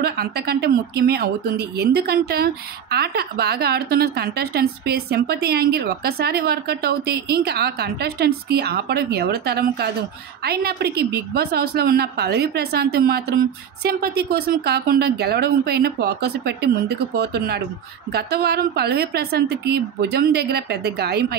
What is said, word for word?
అంతకంటే ముఖ్యమే అవుతుంది. ఎందుకంటే ఆట బాగా ఆడుతున్న కంటెస్టెంట్స్పై సింపతి యాంగిల్ ఒక్కసారి వర్కౌట్ అవుతే ఇంకా ఆ కంటెస్టెంట్స్కి ఆపడం ఎవరి తరం కాదు. అయినప్పటికీ బిగ్ బాస్ హౌస్లో ఉన్న పల్లవి ప్రశాంత్ మాత్రం సింపతి కోసం కాకుండా గెలవడం పైన ఫోకస్ పెట్టి ముందుకు పోతున్నాడు. గత వారం పల్లవి ప్రశాంత్కి భుజం దగ్గర పెద్ద గాయం